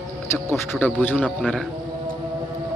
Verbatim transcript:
আচ্ছা কষ্টটা বুঝুন আপনারা।